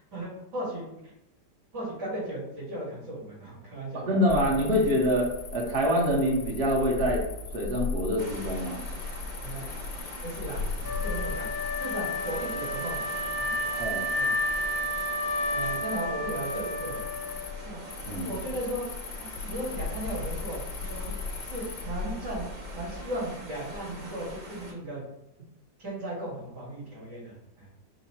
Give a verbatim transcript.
或许或许干脆解解救的可能是我们吧，开玩笑。真的吗？你会觉得呃台湾人民比较会在水深火热之中吗？呃，不是啦，正面看，至少我一直不动。哦，呃，当然我会来这个，我觉得说，你用两岸要合作，是蛮赞蛮希望两岸能够去制定的天灾共同防御条约的。